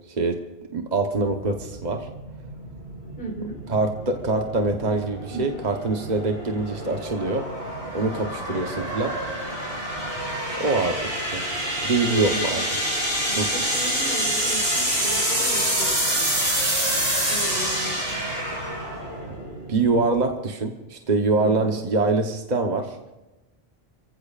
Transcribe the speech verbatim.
Şey, altında mıknatıs var. Hı hı. Kartta, kart da metal gibi bir şey. Kartın üstüne denk gelince işte açılıyor. Onu kapıştırıyorsun filan. O abi işte. Bilgi yok abi. Bir yuvarlak düşün. İşte yuvarlan yaylı sistem var.